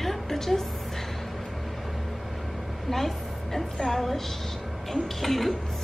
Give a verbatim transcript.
Yeah, but just nice and stylish and cute.